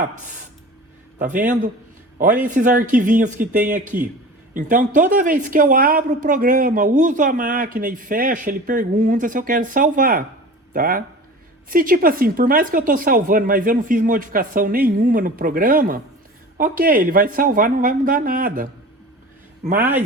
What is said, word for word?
apps. Tá vendo? Olha esses arquivinhos que tem aqui. Então, toda vez que eu abro o programa, uso a máquina e fecho, ele pergunta se eu quero salvar, tá? Se tipo assim, por mais que eu estou salvando, mas eu não fiz modificação nenhuma no programa, ok, ele vai salvar, não vai mudar nada. Mas